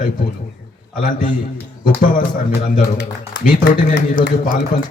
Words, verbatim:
పూలు అలాంటి గొప్పవారు సార్ మీరందరూ. మీతోటి నేను ఈరోజు పాలు పంచు